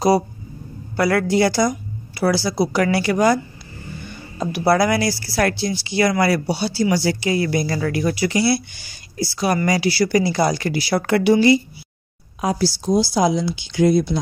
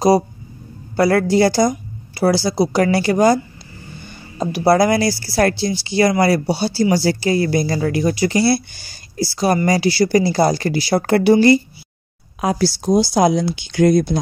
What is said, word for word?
को पलट दिया था थोड़ा सा कुक करने के बाद। अब दोबारा मैंने इसकी साइड चेंज की और हमारे बहुत ही मज़े के ये बैंगन रेडी हो चुके हैं। इसको अब मैं टिश्यू पे निकाल के डिश आउट कर दूँगी। आप इसको सालन की ग्रेवी बना